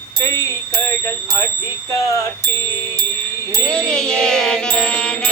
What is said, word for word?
கடல் அடி காட்டி